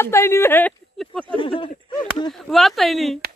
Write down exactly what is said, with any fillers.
बात नहीं बात नहीं